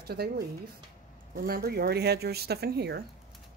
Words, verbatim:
after they leave. Remember, you already had your stuff in here.